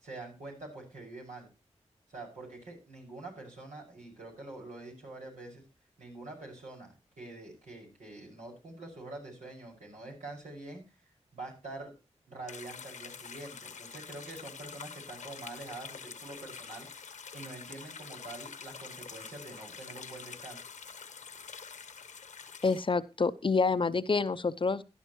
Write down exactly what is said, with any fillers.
se dan cuenta pues que vive mal. O sea, porque es que ninguna persona, y creo que lo, lo he dicho varias veces, ninguna persona que, que, que no cumpla sus horas de sueño, que no descanse bien, va a estar radiante al día siguiente. Entonces creo que son personas que están como más alejadas de su círculo personal y no entienden como tal las consecuencias de no tener un buen descanso. Exacto. Y además de que nosotros